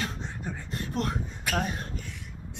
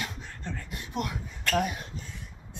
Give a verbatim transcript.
two, three, four, five.